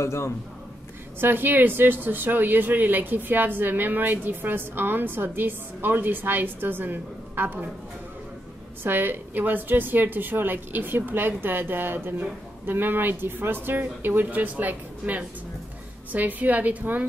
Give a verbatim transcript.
Done. So here is just to show, usually like if you have the memory defrost on, so this all this ice doesn't happen. So it was just here to show like if you plug the, the, the, the memory defroster, it would just like melt. So if you have it on,